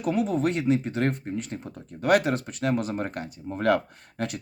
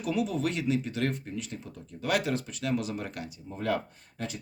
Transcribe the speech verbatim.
Кому був вигідний підрив північних потоків? Давайте розпочнемо з американців. Мовляв, значить,